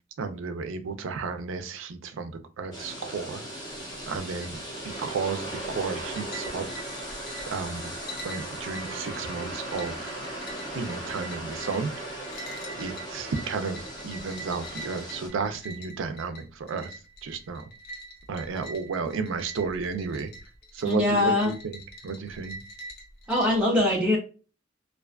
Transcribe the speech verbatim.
and they were able to harness heat from the Earth's core. And then, because the core heats up um, when during six months of you know time in the sun, it kind of evens out the Earth. So that's the new dynamic for Earth just now. Uh, yeah, well, well, in my story anyway. So what do, what do Yeah. you think? What do you think? Oh, I love that idea.